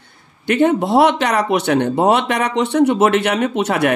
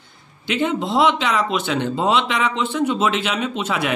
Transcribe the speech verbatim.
ठीक है, बहुत प्यारा क्वेश्चन है, बहुत प्यारा क्वेश्चन जो बोर्ड एग्जाम में पूछा जाए।